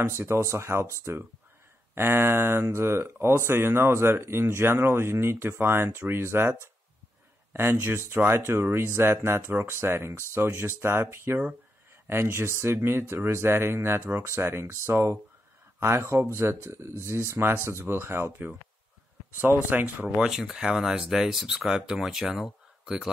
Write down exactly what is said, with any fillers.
it also helps too. And uh, also, you know that in general you need to find reset and just try to reset network settings. So just type here and just submit resetting network settings. So I hope that these methods will help you. So thanks for watching, have a nice day, subscribe to my channel, click like.